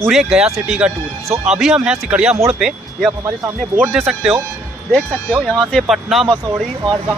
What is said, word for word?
पूरे गया सिटी का टूर। सो अभी हम हैं सिकड़िया मोड़ पे, ये आप हमारे सामने बोर्ड दे सकते हो, देख सकते हो यहाँ से पटना, मसौड़ी और